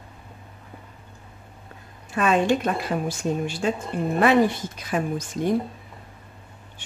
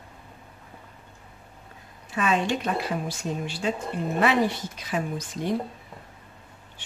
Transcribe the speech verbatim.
هاي لك لا كريم موسلين وجدت، une magnifique crème mousseline.